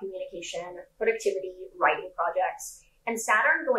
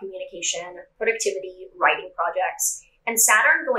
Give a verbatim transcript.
communication, productivity, writing projects, and Saturn going